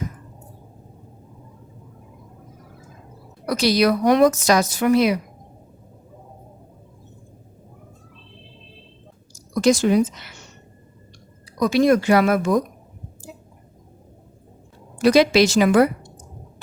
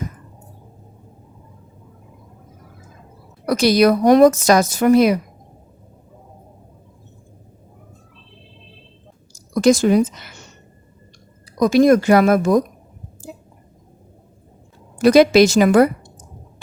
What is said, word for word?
Okay, your homework starts from here. Okay, students, open your grammar book. Look at page number